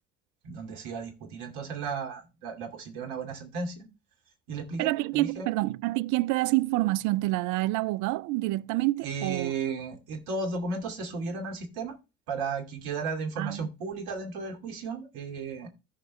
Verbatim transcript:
donde se iba a discutir entonces la, la, la posibilidad de una buena sentencia. Y le expliqué, Pero a ti, ¿quién, dije, perdón, ¿a ti quién te da esa información? ¿Te la da el abogado directamente? Eh, o... Estos documentos se subieron al sistema para que quedara de información ah. pública dentro del juicio. Eh,